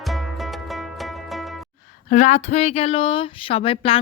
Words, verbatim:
রাত হয়ে গেল, সবাই প্ল্যান